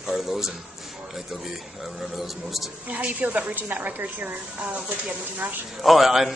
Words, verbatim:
part of those, and I think they'll be, I remember those most. And how do you feel about reaching that record here uh, with the Edmonton Rush? Oh, I'm